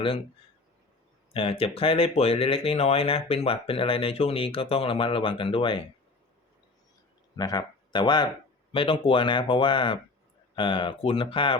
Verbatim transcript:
เรื่องเจ็บไข้ได้ป่วยเล็กๆน้อยๆนะเป็นหวัดเป็นอะไรในช่วงนี้ก็ต้องระมัดระวังกันด้วยนะครับแต่ว่าไม่ต้องกลัวนะเพราะว่าคุณภาพ